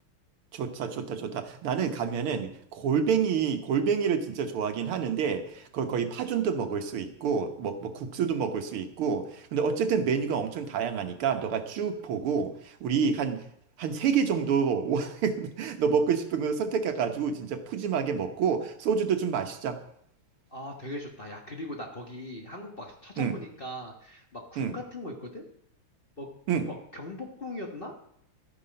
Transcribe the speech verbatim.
좋다, 좋다, 좋다. 나는 가면은 골뱅이, 골뱅이를 진짜 좋아하긴 하는데, 거 거의 파전도 먹을 수 있고, 뭐, 뭐 국수도 먹을 수 있고, 근데 어쨌든 메뉴가 엄청 다양하니까 너가 쭉 보고, 우리 한, 한 세 개 정도 너 먹고 싶은 거 선택해가지고 진짜 푸짐하게 먹고, 소주도 좀 마시자. 아, 되게 좋다. 야, 그리고 나 거기 한국 막 응, 찾아보니까 막 궁 응, 같은 거 있거든? 뭐, 응. 뭐 경복궁이었나?